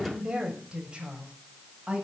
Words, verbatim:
couldn't bear it, dear Charles. I